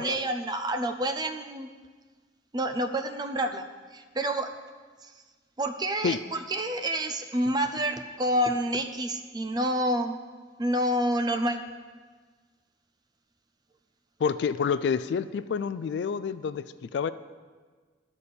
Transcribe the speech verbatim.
Y ellos no, no pueden, no, no pueden nombrarla. Pero, ¿por qué, sí. ¿por qué es Mother con X y no, no normal? Porque, por lo que decía el tipo en un video de, donde explicaba